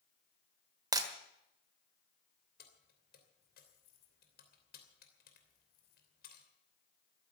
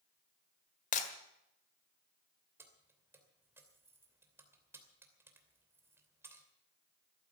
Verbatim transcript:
(no speech)